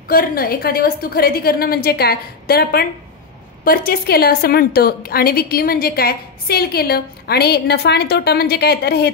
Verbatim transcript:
करणं, एखादी वस्तू खरेदी करणं म्हणजे काय तर आपण परचेस केलं असं म्हणतो, आणि विकली म्हणजे काय सेल केलं, आणि नफा आणि तोटा म्हणजे काय तर हे